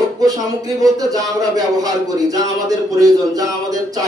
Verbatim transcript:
সামগ্রী বলতে যা আমরা ব্যবহার করি, যা আমাদের প্রয়োজন, যা আমাদের